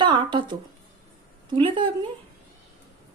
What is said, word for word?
একটা আটা তো তুলে দাও এমনি।